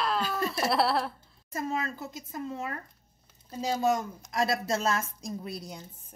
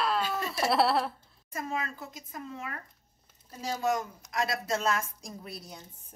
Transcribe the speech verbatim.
Some more and cook it some more. And then we'll add up the last ingredients.